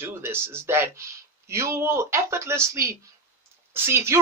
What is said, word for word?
do this is that you will effortlessly see if you